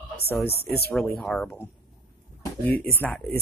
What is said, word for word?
So it's it's really horrible. You, it's not. It's